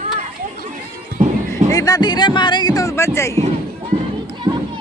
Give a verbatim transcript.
इतना धीरे मारेगी तो बच जाएगी।